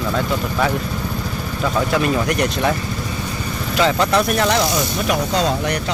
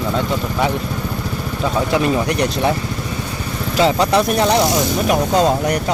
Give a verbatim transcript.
lại cho tụt tay cho khỏi cho mình nhỏ thế giờ chỉ lấy trời bắt tao sinh ra lấy bảo ở nó trộn co bảo lại